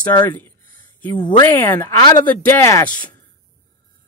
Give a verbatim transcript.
started, he ran out of the dash